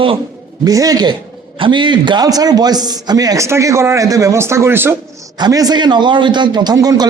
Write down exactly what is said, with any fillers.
বিশেষকৈ আমি গাৰ্লছ আৰু বইজ আমি এক্সট্ৰাকৈ কৰাৰ এটা ব্যৱস্থা কৰিছোঁ। আমি চাগে নগাঁৱৰ ভিতৰত প্ৰথমখন